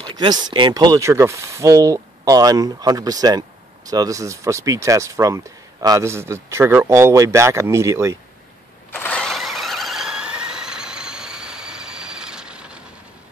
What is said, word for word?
like this and pull the trigger full on one hundred percent. So this is for speed test from, uh, this is the trigger all the way back immediately.